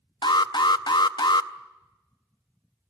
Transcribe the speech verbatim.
(no speech)